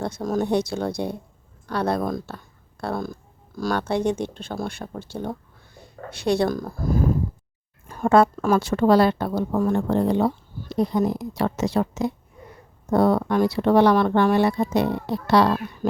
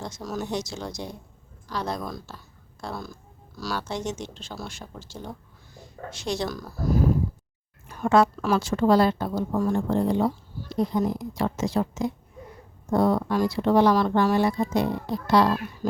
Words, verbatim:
কাছে মনে হয়েছিল যে আধা ঘন্টা, কারণ মাথায় যদি একটু সমস্যা করছিল সেই জন্য। হঠাৎ আমার ছোটোবেলার একটা গল্প মনে পড়ে গেল এখানে চড়তে চড়তে। তো আমি ছোটোবেলা আমার গ্রাম এলাকাতে একটা